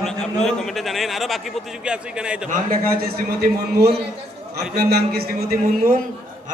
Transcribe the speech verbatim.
আপনারা কমেন্টে জানান আরো বাকি প্রতিযোগী আছে এখানে নাম লেখা আছে শ্রীমতী মুনমুন আপনার নাম কি শ্রীমতী মুনমুন